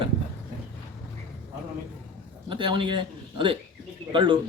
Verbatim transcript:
ಮತ್ತು ಅವನಿಗೆ ಅದೇ ಕಳ್ಳು